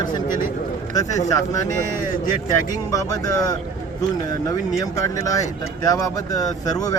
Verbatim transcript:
दर्शन केले। तसेच शासनाने जे टॅगिंग बाबत जो नवीन नियम काढलेला आहे तर त्याबाबत सर्व